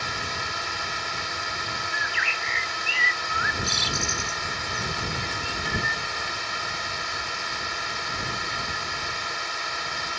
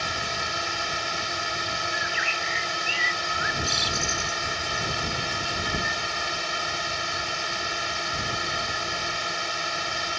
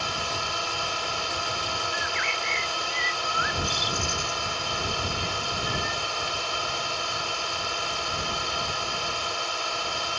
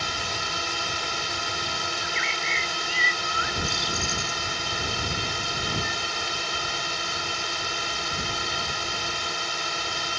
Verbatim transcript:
(no speech)